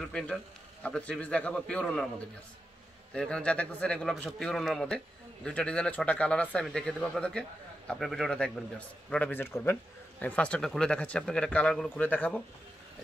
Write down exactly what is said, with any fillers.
Printer আপনি three piece দেখাবো pure ওনার মধ্যে আছে। তো এখানে যা দেখতেছেন এগুলো আপনি সব পিওর ওনার মধ্যে, দুইটা ডিজাইনের ছটা কালার আছে, আমি দেখে দেবো আপনাদেরকে। আপনার ভিডিওটা দেখবেন, ভিডিওটা ভিজিট করবেন। আমি ফার্স্ট একটা খুলে দেখাচ্ছি আপনাকে, এটা কালারগুলো খুলে দেখাবো।